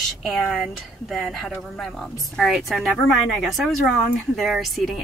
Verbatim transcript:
and then head over to my mom's. All right, so never mind, I guess I was wrong. They're seating